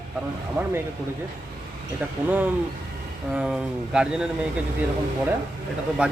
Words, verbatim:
কারণ আমার মেয়েকে করেছে, এটা কোনো গার্জেনের মেয়েকে যদি এরকম করে এটা তো